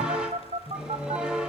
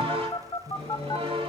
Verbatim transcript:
(no speech)